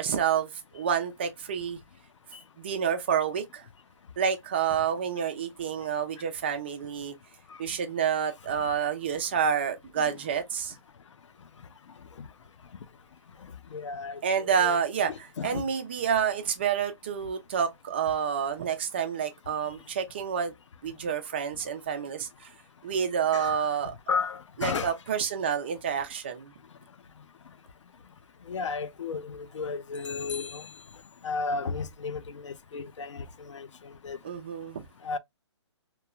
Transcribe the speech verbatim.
Yourself one tech-free dinner for a week. Like uh, when you're eating uh, with your family, we should not uh, use our gadgets. Yeah, And actually, uh, yeah, and maybe uh, it's better to talk uh, next time, like um, checking what with your friends and families with uh, like a personal interaction. yeah, I too agree with you as uh, you know, uh, means limiting the screen time as you mentioned that Mm-hmm. uh,